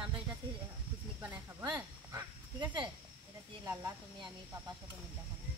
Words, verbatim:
আমরা এটা পিকনিক বানায় খাবো, হ্যাঁ ঠিক আছে? এটা দিয়ে লাল্লা তুমি আমি পাপার সাথে মিলতে খাবো।